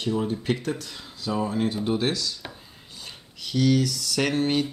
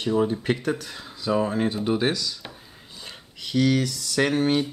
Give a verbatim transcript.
He already picked it, so I need to do this. He sent me